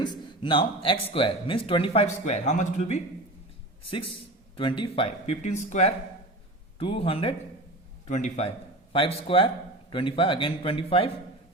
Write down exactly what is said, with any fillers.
Now x square means twenty-five square. How much it will be? six twenty-five. fifteen square two hundred twenty-five. five square twenty-five, again twenty-five.